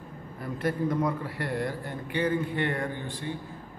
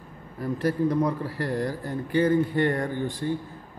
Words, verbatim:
I'm taking the marker here and carrying here, you see